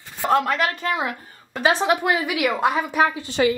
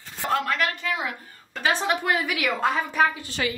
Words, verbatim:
Um, I got a camera, but that's not the point of the video. I have a package to show you.